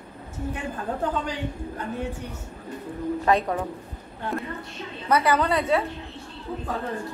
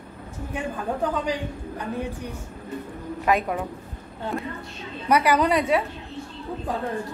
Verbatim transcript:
ঠিক আছে, ভালো তো হবেই, বানিয়েছিস, ট্রাই করো। মা কেমন আছে? খুব ভালো হয়েছে।